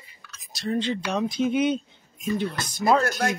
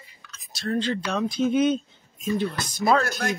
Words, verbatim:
It turns your dumb T V into a smart T V.